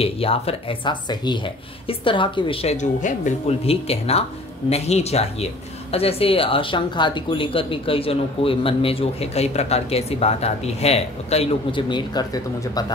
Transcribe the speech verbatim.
या फिर ऐसा सही है, इस तरह के विषय जो है बिल्कुल भी कहना नहीं चाहिए। जैसे शंख आदि को लेकर भी कई जनों को मन में जो है कई प्रकार की ऐसी बात आती है। कई लोग मुझे मेल करते तो मुझे पता